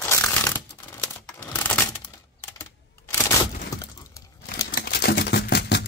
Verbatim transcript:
(no speech)